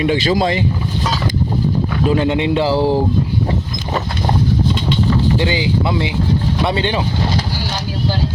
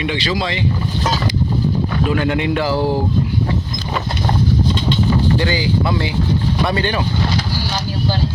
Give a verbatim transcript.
Nindag siumay. Doon na naninda o dire, mami. Mami din o? Hmm, mami o bari.